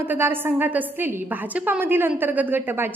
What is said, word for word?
मतदारसंघात असलेली भाजपामधील अंतर्गत गटबाजी